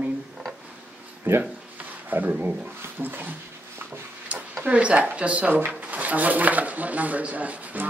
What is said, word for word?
mean, Yeah, I'd remove them. okay. Where is that, just so, uh, what, what number is that?